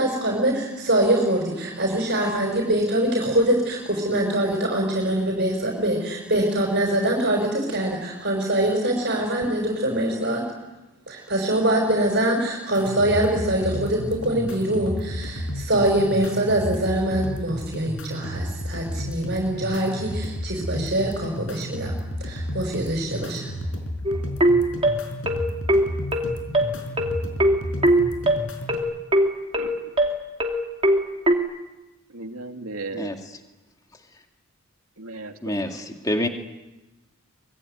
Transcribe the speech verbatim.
از خانم سایه خوردی، از اون شهروندی بهتابی که خودت گفتی من تارگت آنچنانی به به بهتاب نزدم تارگتت کردم. خانم سایه واسه شهرونده دکتر مرزاد. پس شما باید به نظرم خانم سایه رو به ساید خودت بکنی بیرون. سایه مرزاد از نظر من مافیا اینجا هست حتمی. من اینجا هر کی چیز باشه کاپو بهش میدم، مافیا داشته باشه. میدم به مرسی. مرسی. ببین